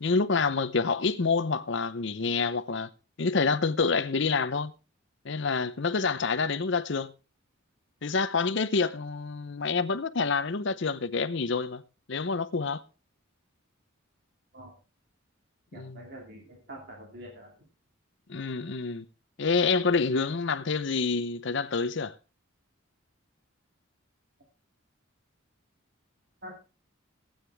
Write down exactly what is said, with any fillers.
Nhưng lúc nào mà, kiểu, học ít môn hoặc là nghỉ hè hoặc là những cái thời gian tương tự anh mới đi làm thôi, nên là nó cứ dàn trải ra đến lúc ra trường. Thực ra có những cái việc, ừm, mà em vẫn có thể làm đến lúc ra trường kể cả em nghỉ rồi mà, nếu mà nó phù hợp. Ờ, chẳng Ừm. mấy giờ thì em sắp cả một duyên nữa. Ừm, ừm. Thế em có định hướng làm thêm gì thời gian tới chưa?